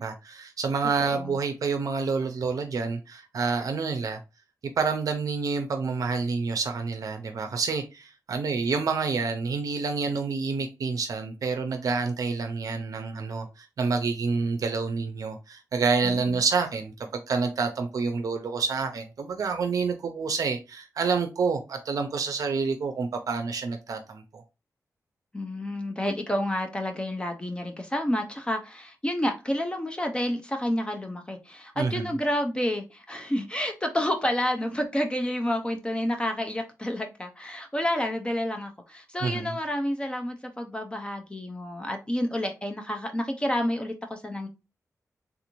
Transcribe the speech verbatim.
'Ba, sa mga Totoo. buhay pa yung mga lolo't lola diyan, ah, ano nila, iparamdam ninyo yung pagmamahal ninyo sa kanila, 'di ba? Kasi ano, eh, yung mga 'yan, hindi lang 'yan umiimik minsan, pero nag-aantay lang 'yan ng ano, ng magiging galaw ninyo. Kagaya na lang Mm. no'n sa'kin, kapagka nagtatampo yung lolo ko sa akin, kumbaga ako na yung nagkukusa, eh. Alam ko at alam ko sa sarili ko kung papaano siya nagtatampo. Hmm, dahil ikaw nga talaga yung lagi niya ring kasama tsaka yun nga, kilala mo siya dahil sa kanya ka lumaki. At yun 'no, Mhm. grabe, totoo pala 'no, pagka ganyan yung mga kuwento na yun nakakaiyak talaga. Wala lang, nadala lang ako. So yun 'no, Mhm. maraming salamat sa pagbabahagi mo at yun uli ay nakaka nakikiramay ulit ako sa nangyari